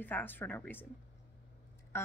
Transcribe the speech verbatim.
fast for no reason.